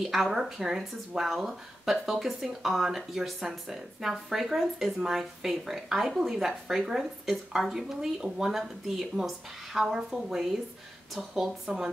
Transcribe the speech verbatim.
the outer appearance as well, but focusing on your senses. Now, fragrance is my favorite. I believe that fragrance is arguably one of the most powerful ways to hold someone's